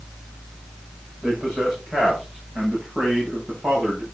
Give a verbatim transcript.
They possessed castes, and the trade of the father